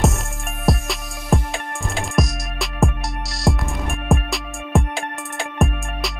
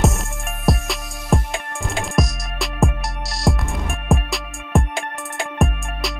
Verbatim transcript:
(no speech)